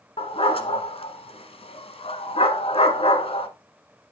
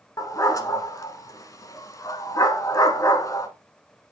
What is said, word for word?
(no speech)